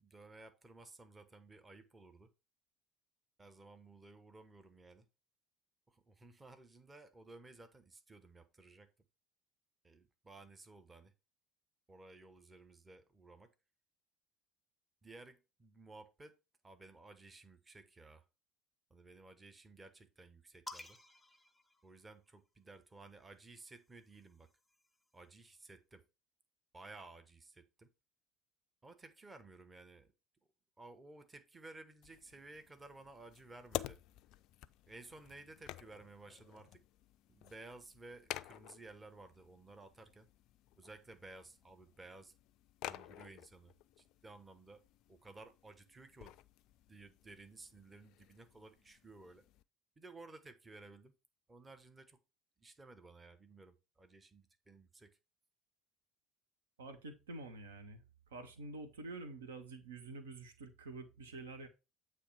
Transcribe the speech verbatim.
Dövme yaptırmazsam zaten bir ayıp olurdu. Her zaman Muğla'ya uğramıyorum yani. Onun haricinde o dövmeyi zaten istiyordum, yaptıracaktım. E, bahanesi oldu hani. Oraya yol üzerimizde uğramak. Diğer muhabbet, abi benim acı işim yüksek ya. Hani benim acı işim gerçekten yükseklerde. O yüzden çok bir dert o. Hani acı hissetmiyor değilim bak. Acıyı hissettim. Bayağı acı hissettim. Ama tepki vermiyorum yani. O tepki verebilecek seviyeye kadar bana acı vermedi. En son neyde tepki vermeye başladım artık? Beyaz ve kırmızı yerler vardı. Onları atarken. Özellikle beyaz. Abi beyaz öldürüyor insanı. Ciddi anlamda. O kadar acıtıyor ki o derini sinirlerin dibine kadar işliyor böyle. Bir de orada tepki verebildim. Onun haricinde çok işlemedi bana ya. Bilmiyorum. Acı eşiğim bir tık benim yüksek. Fark ettim onu yani. Karşında oturuyorum, birazcık yüzünü büzüştür, kıvırt bir şeyler yap.